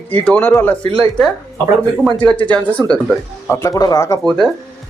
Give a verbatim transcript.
ఈ టోనర్ అలా ఫిల్ అయితే అప్పుడు మీకు మంచిగా వచ్చే ఛాన్సెస్ ఉంటుంది. అట్లా కూడా రాకపోతే